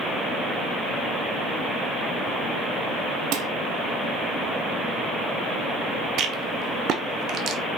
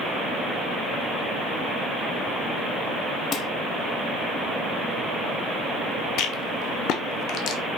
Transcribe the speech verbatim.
(no speech)